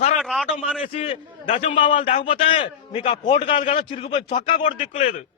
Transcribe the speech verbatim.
Sir రావటం మానేసి దశం భావాలు లేకపోతే మీకు ఆ కోర్టు కాదు కదా చిరిగిపోయి చొక్కా కూడా దిక్కులేదు.